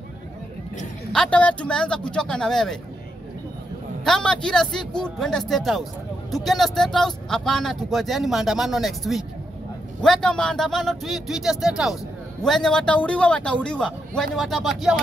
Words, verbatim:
Hata wewe tumeanza kuchoka na wewe. Kama kila siku twende State House. Tukienda State House, hapana, tugojeeni maandamano next week. Weka maandamano tuite State House. Wenye watauliwa watauliwa, wenye watabakia